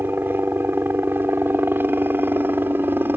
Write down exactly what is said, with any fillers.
(no speech)